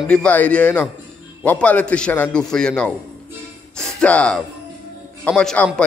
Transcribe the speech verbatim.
Divide you, you know. What politician do for you now? Starve. How much amper